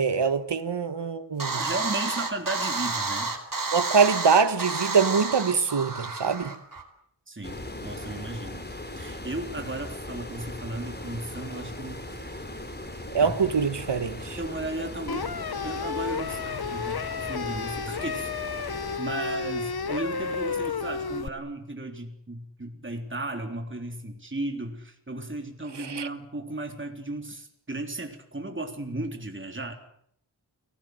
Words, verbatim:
ela tem um, um- Realmente uma qualidade de vida, né? uma qualidade de vida muito absurda, sabe? Sim, nossa, eu imagino. Eu, agora, falando, você falando, pensando, eu acho que É uma cultura diferente. eu moraria também. Eu, agora eu não sei. Eu não sei porquê. Mas, ao mesmo tempo que eu gostaria de, sei lá, tipo, morar no interior de, de- da Itália, alguma coisa nesse sentido, eu gostaria de talvez morar um pouco mais perto de uns grandes centros, porque como eu gosto muito de viajar,